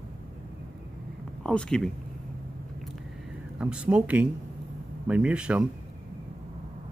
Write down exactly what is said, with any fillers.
Housekeeping. I'm smoking my Meerschaum